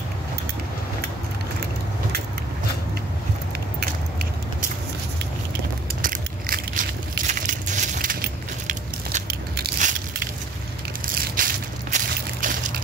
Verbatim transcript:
(no speech)